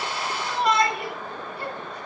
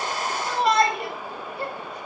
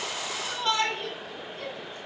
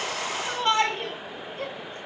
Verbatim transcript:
(no speech)